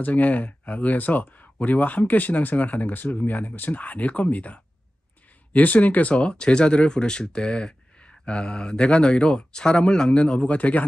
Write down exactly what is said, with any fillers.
과정에 의해서 우리와 함께 신앙생활을 하는 것을 의미하는 것은 아닐 겁니다. 예수님께서 제자들을 부르실 때 내가 너희로 사람을 낚는 어부가 되게